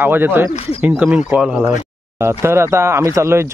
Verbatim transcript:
आवाज येतोय, incoming call आला. तर आता आम्ही चाललोय